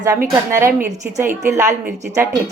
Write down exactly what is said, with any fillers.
आज आम्ही करणार आहे मिरचीचा इथे लाल मिरचीचा ठेचा.